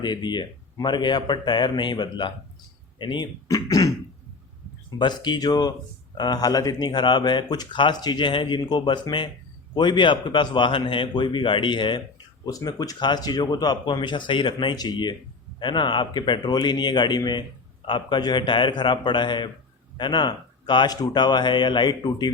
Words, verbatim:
दे दिए, मर गया पर टायर नहीं बदला। यानी बस की जो हालत इतनी ख़राब है। कुछ ख़ास चीज़ें हैं जिनको बस में, कोई भी आपके पास वाहन है, कोई भी गाड़ी है, उसमें कुछ ख़ास चीज़ों को तो आपको हमेशा सही रखना ही चाहिए, है ना। आपके पेट्रोल ही नहीं है गाड़ी में, आपका जो है टायर ख़राब पड़ा है है ना, कांच टूटा हुआ है या लाइट टूटी